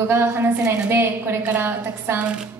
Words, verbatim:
が話せないので、これからたくさん